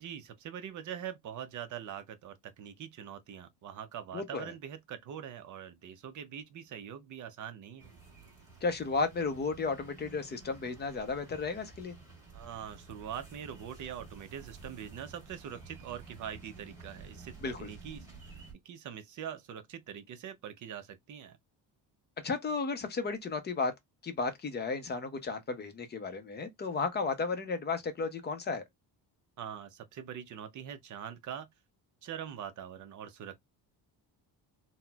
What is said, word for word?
जी, सबसे बड़ी वजह है बहुत ज़्यादा लागत और तकनीकी चुनौतियाँ। वहाँ का वो तो है। वातावरण बेहद कठोर है और देशों के बीच भी सहयोग भी आसान नहीं है। क्या शुरुआत में रोबोट या ऑटोमेटेड सिस्टम भेजना ज़्यादा बेहतर रहेगा इसके लिए? हाँ, शुरुआत में रोबोट या ऑटोमेटेड सिस्टम भेजना सबसे सुरक्षित और किफ़ायती तरीका है। इससे बिल्कुल। तकनीकी की समस्या सुरक्षित तरीके से परखी जा सकती हैं। अच्छा, तो अगर सबसे बड़ी चुनौती बात की बात की जाए इंसानों को चाँद पर भेजने के बारे में, तो वहाँ का वातावरण या एडवांस टेक्नोलॉजी कौन-सा है? हाँ, सबसे बड़ी चुनौती है चाँद का चरम वातावरण और सुरक्षा।